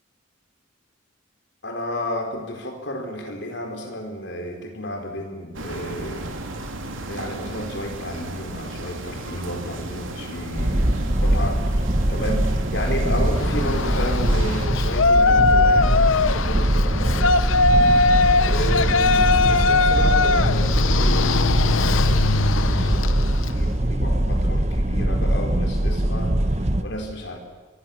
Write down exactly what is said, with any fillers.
أنا كنت بافكّر نخلّيها مثلًا تجمع ما بين آآ يعني مثلًا شوية تعليم مع شوية ترفيه برضه عشان ما يبقاش في متعة، تمام، يعني في الأول في برضه فاهم شوية الهبل كده يعني عشان برضه تبقى فاهم. آآ بس في نفس الوقت برضه عايزين نخلّي الموضوع فيه ترفيه، مش مؤقتًا كبيرة بقى وناس تسمع وناس مش عارف